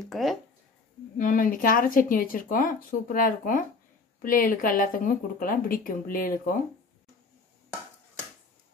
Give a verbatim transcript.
நம்ம இந்த கார சட்னி வச்சுருக்கோம், சூப்பராக இருக்கும். பிள்ளைகளுக்கு எல்லாத்துக்குமே கொடுக்கலாம், பிடிக்கும் பிள்ளைகளுக்கும்.